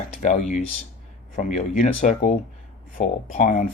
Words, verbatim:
values from your unit circle for pi on